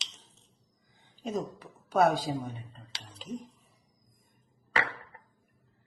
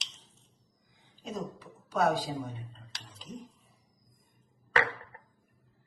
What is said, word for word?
ഇത് ഉപ്പ് ഉപ്പ് ആവശ്യം പോലെ ഇട്ട് കൊടുത്താൽ മതി.